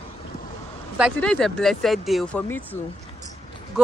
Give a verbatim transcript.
It's like today is a blessed day for me to